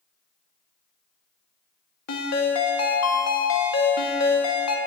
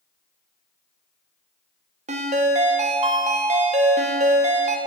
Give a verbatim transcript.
(no speech)